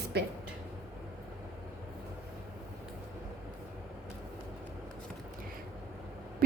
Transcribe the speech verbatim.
Respect.